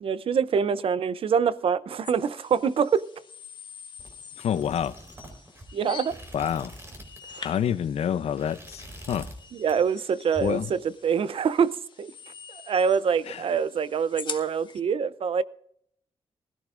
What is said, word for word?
Yeah, she was like famous around here. She was on the front front of the phone book. Oh wow. Yeah. Wow. I don't even know how that's. Huh. Yeah, it was such a well. it was such a thing. I was like, I was like, I was like, I was like royalty. It felt like.